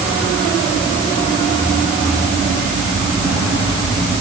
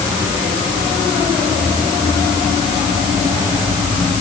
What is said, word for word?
(no speech)